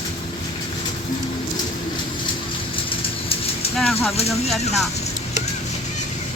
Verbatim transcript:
แล้วหอยไปลงเรือพี่น้อง